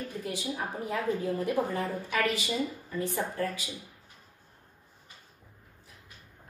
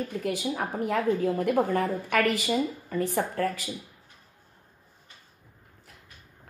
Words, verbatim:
Multiplication आपण या व्हिडिओमध्ये बघणार आहोत, ॲडिशन आणि सबट्रॅक्शन.